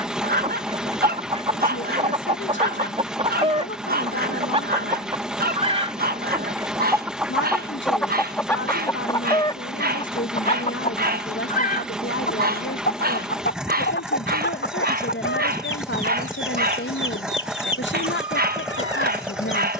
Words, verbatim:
the same moon, but she had not been fit for practical men.